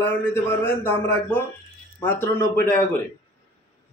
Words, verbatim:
নিতে পারবেন, দাম রাখবো মাত্র নব্বই টাকা করে।